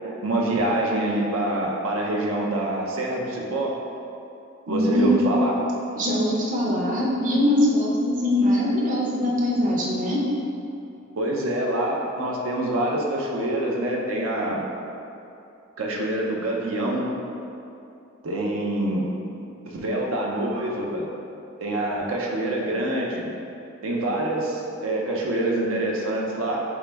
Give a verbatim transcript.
uma viagem ali para, para a região da Serra do Cipó. Você já ouviu falar? Já ouvi falar, vi umas fotos assim maravilhosas da paisagem, né? Pois é, lá nós temos várias cachoeiras, né? Tem a Cachoeira do Gavião, tem Véu da Noiva, tem a Cachoeira Grande, tem várias é, cachoeiras interessantes lá.